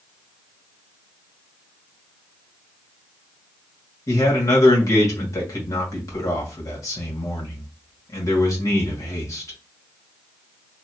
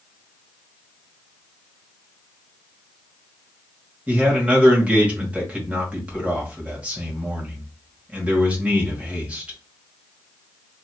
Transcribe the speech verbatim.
He had another engagement that could not be put off for that same morning, and there was need of haste.